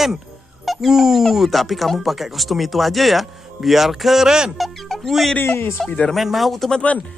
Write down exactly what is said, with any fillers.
Wuh, tapi kamu pakai kostum itu aja ya, biar keren. Widih, Spiderman mau teman-teman.